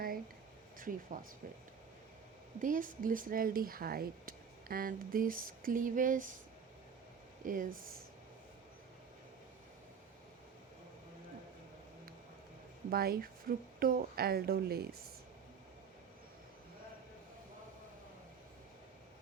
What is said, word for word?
three phosphate. This glyceraldehyde and this cleavage is by fructoaldolase.